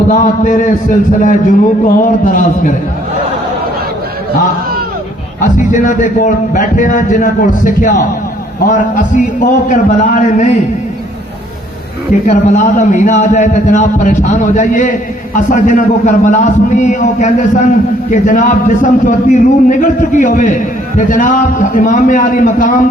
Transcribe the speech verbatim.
खुदा तेरे सिलसिला जुनू को और दराज करे। हाँ असी जिन्हां दे कोल बैठे हैं, जिन्हां कोल सिखिया, और असी ओ करबला ने नहीं कि करबला का महीना आ जाए तो जनाब परेशान हो जाइए। असा जिन्हां को करबला सुनी वो कहते सन कि जनाब जिसम चौथी रूह निकल चुकी होवे कि जनाब इमाम आली मकाम